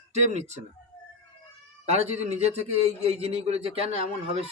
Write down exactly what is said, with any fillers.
Step নিচ্ছে না। তারা যদি নিজে থেকে এই এই জিনিসগুলো যে কেন এমন হবে